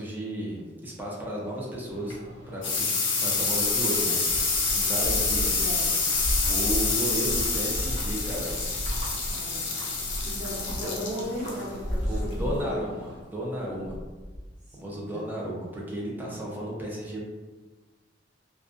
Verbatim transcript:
de espaço para as novas pessoas para essa bola de ouro, né? Várias vezes. O goleiro do P S G, cara. O Donnarumma. Donnarumma. O famoso Donnarumma. Porque ele tá salvando o P S G